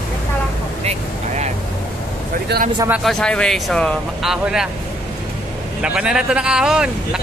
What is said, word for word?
Ganda lang po. Next. Ayan. So dito na kami sa Macau Highway. So, ahon na. Laban na na ito ng ahon.